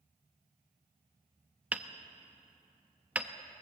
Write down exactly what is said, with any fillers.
(no speech)